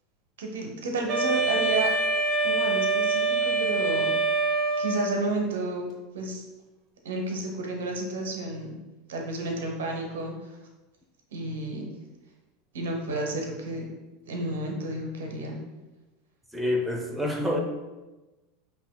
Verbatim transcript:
Que ti que tal vez ha haría como algo específico, pero quizás al momento, pues, en el que esté ocurriendo la situación, tal vez uno entre en pánico y y no pueda hacer lo que en un momento dijo que haría. Sí, pues uno